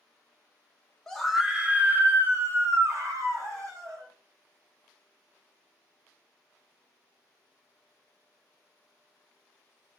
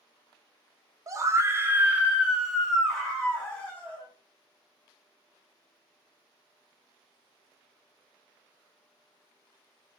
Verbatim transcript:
(no speech)